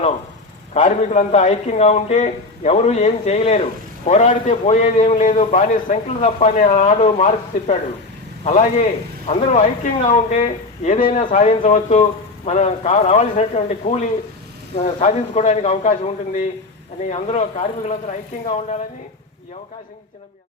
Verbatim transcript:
కార్మికులంతా ఐక్యంగా ఉంటే ఎవరు ఏం చేయలేరు, పోరాడితే పోయేదేం లేదు, బానిస సంఖ్యలు తప్ప అని ఆనాడు మార్క్స్ చెప్పాడు. అలాగే అందరూ ఐక్యంగా ఉంటే ఏదైనా సాధించవచ్చు, మనం రావాల్సినటువంటి కూలి సాధించుకోవడానికి అవకాశం ఉంటుంది అని అందరూ కార్మికులందరూ ఐక్యంగా ఉండాలని ఈ అవకాశం ఇచ్చిన